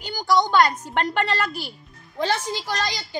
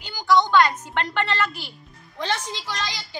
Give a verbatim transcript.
Imo kauban si Banban na lagi. Wala si Nicolayot